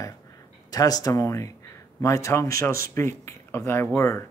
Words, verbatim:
Testimony. My tongue shall speak of thy word.